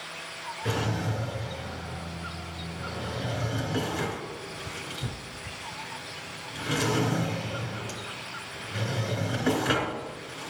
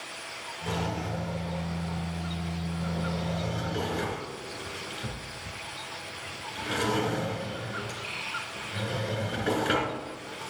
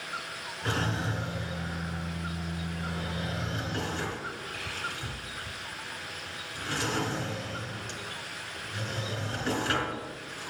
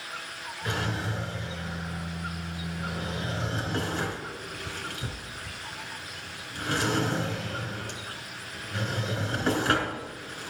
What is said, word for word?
(no speech)